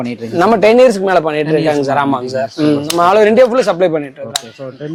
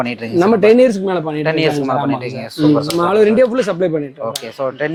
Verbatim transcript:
பண்ணிட்டு இருக்கீங்க? நம்ம ten இயர்ஸ்க்கு மேல பண்ணிட்டு இருக்கோம் சார். ஆமா சார். நம்ம ஆல் இந்தியா ஃபுல்லா சப்ளை பண்ணிட்டு இருக்கோம். ஓகே. சோ